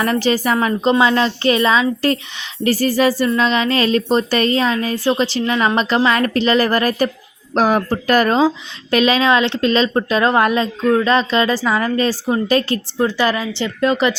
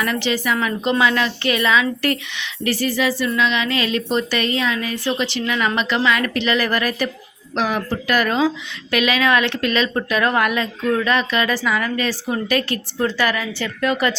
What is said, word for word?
స్నానం చేసామనుకో మనకి ఎలాంటి డిసీజెస్ ఉన్నా కానీ వెళ్ళిపోతాయి అనేసి ఒక చిన్న నమ్మకం. అండ్ పిల్లలు ఎవరైతే పుట్టారో పెళ్ళైన వాళ్ళకి పిల్లలు పుట్టారో వాళ్ళకి కూడా అక్కడ స్నానం చేసుకుంటే కిడ్స్ పుడతారని చెప్పి ఒక